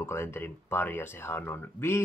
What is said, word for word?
kalenterin pari ja sehän on